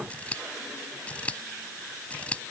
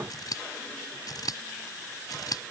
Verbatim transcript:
(no speech)